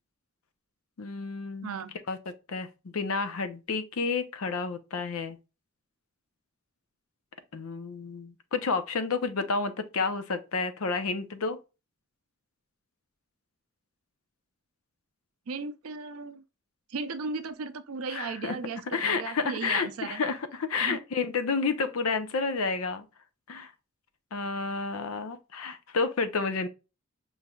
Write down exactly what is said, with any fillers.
हम्म, हाँ। क्या हो सकता है बिना हड्डी के खड़ा होता है? हम्म, कुछ ऑप्शन तो कुछ बताओ, मतलब क्या हो सकता है, थोड़ा हिंट दो। हिंट? हिंट दूंगी तो फिर तो पूरा ही आइडिया गैस कर लोगे आप कि यही आंसर है। हिंट दूंगी तो पूरा आंसर हो जाएगा। आ, तो फिर तो मुझे